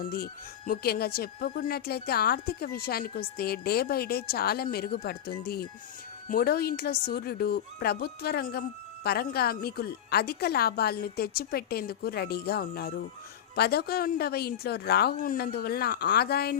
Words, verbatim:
ఉంది. ముఖ్యంగా చెప్పుకున్నట్లయితే ఆర్థిక విషయానికి వస్తే డే బై డే చాలా మెరుగుపడుతుంది. మూడో ఇంట్లో సూర్యుడు ప్రభుత్వ రంగం పరంగా మీకు అధిక లాభాలను తెచ్చిపెట్టేందుకు రెడీగా ఉన్నారు. పదకొండవ ఇంట్లో రాహు ఉన్నందువలన ఆదాయం